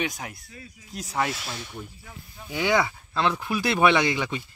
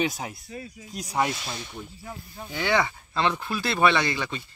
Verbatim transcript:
size কি size পারি কই এ আমার খুলতেই ভয় লাগে এগুলা কই